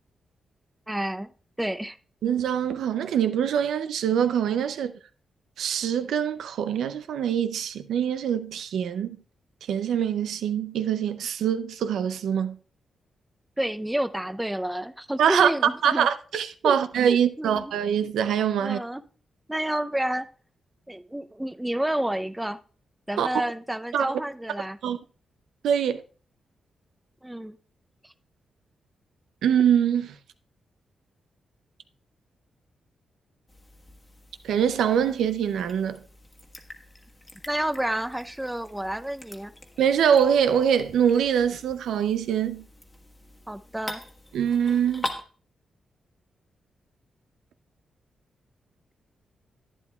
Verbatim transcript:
哎，对，十张口，那肯定不是说应该是十个口，应该是十根口，应该是放在一起，那应该是个田，田下面一个心，一颗心，思思考的思吗？对，你又答对了，好哈哈幸运。哈哈！哇，好有意思哦，好有意思。还有吗？还有嗯，那要不然，你你你你问我一个，咱哦，们咱们交换着来。哦，可以。嗯，嗯，感觉想问题也挺难的。那要不然还是我来问你。没事，我可以，我可以努力的思考一些。好的，嗯